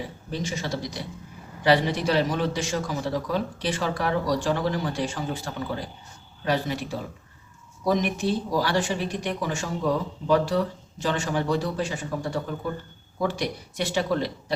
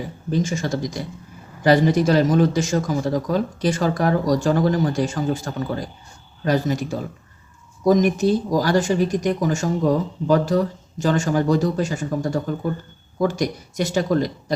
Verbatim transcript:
বিংশ শতাব্দীতে রাজনৈতিক দলের মূল উদ্দেশ্য ক্ষমতা দখল। কে সরকার ও জনগণের মধ্যে সংযোগ স্থাপন করে? রাজনৈতিক দল। কোন নীতি ও আদর্শের ভিত্তিতে কোনো সংঘবদ্ধ জনসমাজ বৈধ উপায়ে শাসন ক্ষমতা দখল করতে চেষ্টা করলে